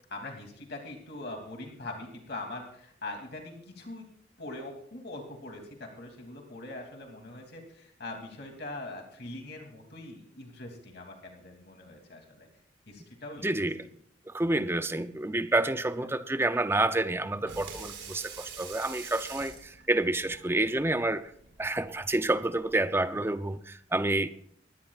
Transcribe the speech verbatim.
আমরা হিস্ট্রিটাকে একটু আ বোরিং ভাবি। কিন্তু আমার আ ইদানিং কিছু পড়েও খুব অল্প পড়েছি। তারপরে সেগুলো পড়ে আসলে মনে হয়েছে আ বিষয়টা থ্রিলিং এর মতোই ইন্টারেস্টিং আমার কেন জানি মনে হয়েছে আসলে। হিস্ট্রিটাও জি, জি। ইন্টারেস্টিং। খুবই ইন্টারেস্টিং। বি প্রাচীন সভ্যতা যদি আমরা না জানি, আমাদের বর্তমানকে বুঝতে কষ্ট হবে। আমি সবসময় এটা বিশ্বাস করি। এইজন্যই আমার প্রাচীন সভ্যতার প্রতি এত আগ্রহ এবং আমি